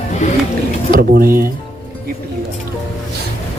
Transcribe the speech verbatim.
प्रभु ने